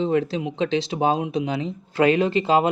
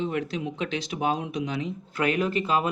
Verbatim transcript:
పెడితే ముక్క టేస్ట్ బాగుంటుందని ఫ్రైలోకి కావాలి